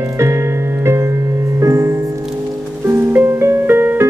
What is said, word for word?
(no speech)